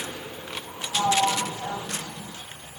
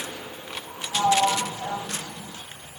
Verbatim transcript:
(no speech)